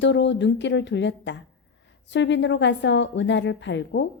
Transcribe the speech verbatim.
집도로 눈길을 돌렸다. 술빈으로 가서 은하를 팔고